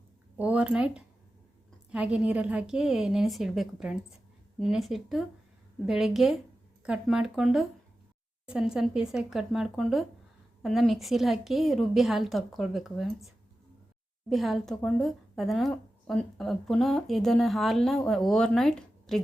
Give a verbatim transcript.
Over night ಹಾಗೆ ನೀರಲ್ಲಿ ಹಾಕಿ ನೆನೆಸಿಡಬೇಕು friends. ನೆನೆಸಿಟ್ಟು ಬೆಳಗ್ಗೆ ಕಟ್ ಮಾಡಿಕೊಂಡು ಸಣ್ಣ ಸಣ್ಣ ಪೀಸಾಗಿ ಕಟ್ ಮಾಡಿಕೊಂಡು ಅದನ್ನು ಮಿಕ್ಸಿಲಿ ಹಾಕಿ ರುಬ್ಬಿ ಹಾಲು ತಗೊಳ್ಬೇಕು ಫ್ರೆಂಡ್ಸ್. ರುಬ್ಬಿ ಹಾಲು ತೊಗೊಂಡು ಅದನ್ನು ಒಂದು ಪುನಃ ಇದನ್ನು ಹಾಲನ್ನ ಓವರ್ ನೈಟ್